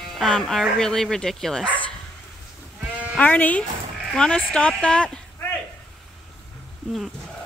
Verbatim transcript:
um, are really ridiculous. Arnie, want to stop that? Mm.